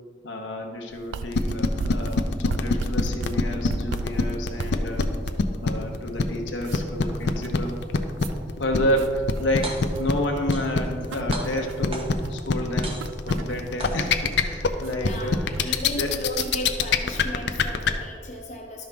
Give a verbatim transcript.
uh, distributing uh, chocolates to the seniors, juniors, and uh, uh, to the teachers, to the principal. Further, like no one uh, uh, dares to scold them on that day. like uh, Even that, though we get punishment from the teachers and the